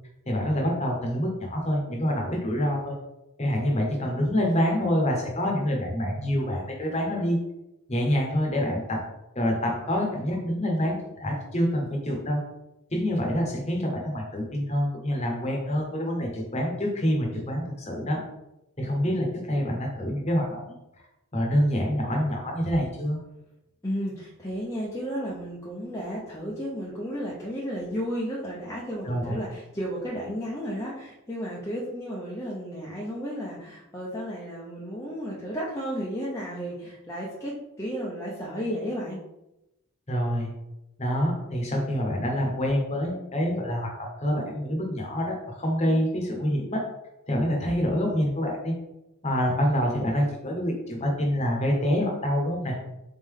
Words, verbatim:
Thì bạn có thể bắt đầu từ những bước nhỏ thôi, những cái hoạt động ít rủi ro thôi. Chẳng hạn như bạn chỉ cần đứng lên ván thôi và sẽ có những người bạn bạn dìu bạn để cái ván nó đi nhẹ nhàng thôi để bạn tập, gọi là, tập có cái cảm giác đứng lên ván đã, chưa cần phải trượt đâu. Chính như vậy đó sẽ khiến cho bản thân bạn tự tin hơn, cũng như là làm quen hơn với cái vấn đề trượt ván trước khi mà trượt ván thực sự đó. Thì không biết là trước đây bạn đã thử những cái hoạt động, gọi là, đơn giản nhỏ nhỏ như thế này chưa? Ừm, thì á nha, trước đó là mình cũng đã thử chứ, mình cũng rất là cảm giác rất là vui, rất là đã khi mà mình, kiểu Rồi, là, trượt một cái đoạn ngắn rồi đó. Nhưng mà, kiểu, nhưng mà mình rất là ngại, hông biết là, ờ, sau này là mình muốn là thử thách hơn thì như thế nào thì lại s cái kiểu như là, lại sợ như vậy á bạn. rồi. Đó, thì sau khi mà bạn đã làm quen với những cái, gọi là, hoạt động cơ bản, những cái bước nhỏ đó và không gây cái sự nguy hiểm á, thì bạn có thể thay đổi góc nhìn của bạn đi. À, ban đầu thì bạn đang chỉ với cái việc trượt patin là gây té hoặc đau, đúng hông nè?